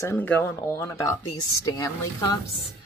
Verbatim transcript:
going on about these Stanley cups.